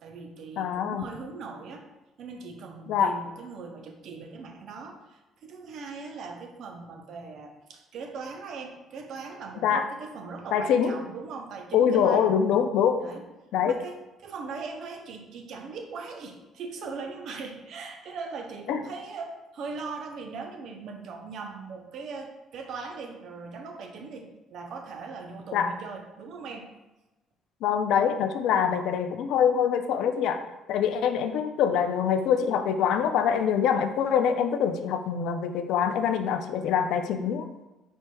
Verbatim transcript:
Tại vì chị cũng hơi À, hướng nội á, cho nên chị cần tìm một dạ, cái người mà giúp chị về cái mảng đó. Cái thứ hai á là cái phần mà về kế toán á em, kế toán là một trong cái dạ, cái phần rất là tài quan trọng, chính. đúng hông? Tài chính, Ui kế rồi toán. ôi, đúng đúng đúng. Đấy, mà Đấy, cái cái phần đấy em nói chị chị chẳng biết quá gì, thiệt sự là như vậy. Cho nên là chị cũng thấy hơi lo đó, vì nếu như mình mình chọn nhầm một cái kế toán đi, rồi, rồi giám đốc tài chính đi, là có thể là vô tù đi dạ. chơi, đúng không em? Vâng, đấy, nói chung là mấy cái đấy cũng hơi hơi hơi sợ đấy chị ạ. Tại vì em em cứ tưởng là ngày xưa chị học kế toán lúc mà em nhớ nhầm em quên đấy, em cứ tưởng chị học về kế toán, em đang định bảo chị là chị làm tài chính.